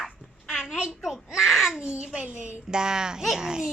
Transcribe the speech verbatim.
อ่านให้จบหน้านี้ไปเลยได้ได้